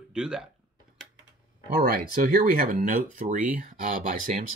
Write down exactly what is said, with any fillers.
do that. All right, so here we have a Note three uh, by Samsung.